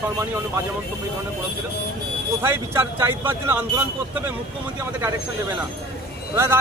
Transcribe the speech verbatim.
সম্মানীয় অন্য বাজে মন্তব্য এই ধরনের করেছিল। কোথায় বিচার চাইবার জন্য আন্দোলন করতে হবে, মুখ্যমন্ত্রী আমাদের ডাইরেকশন দেবে না।